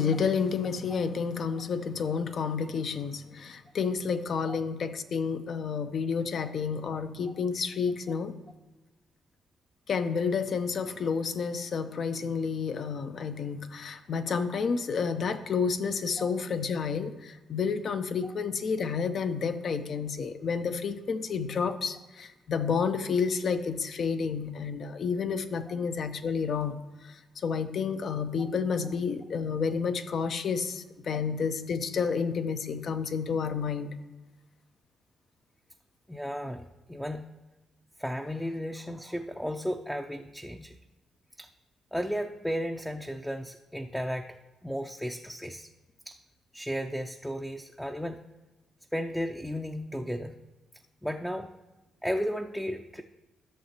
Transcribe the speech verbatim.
Digital intimacy, I think, comes with its own complications. Things like calling, texting, uh, video chatting, or keeping streaks, no, can build a sense of closeness surprisingly, uh, I think. But sometimes uh, that closeness is so fragile, built on frequency rather than depth, I can say. When the frequency drops, the bond feels like it's fading, and uh, even if nothing is actually wrong. So I think uh, people must be uh, very much cautious when this digital intimacy comes into our mind. Yeah, even family relationship also have been changed. Earlier, parents and children interact more face to face, share their stories, or even spend their evening together. But now, everyone tre- tre-